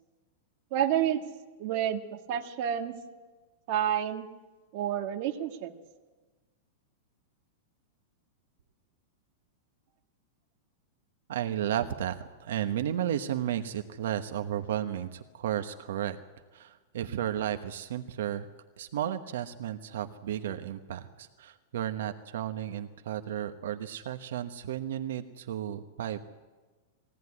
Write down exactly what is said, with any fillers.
whether it's with possessions, time, or relationships. I love that. And minimalism makes it less overwhelming to course correct. If your life is simpler, small adjustments have bigger impacts. You're not drowning in clutter or distractions when you need to pipe.